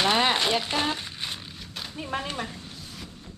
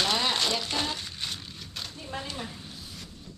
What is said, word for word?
lah, ya kan? Nih, mana mah?